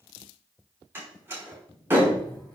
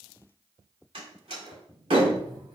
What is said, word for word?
(no speech)